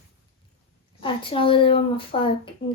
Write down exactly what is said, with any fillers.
Actually, now that I'm a fucking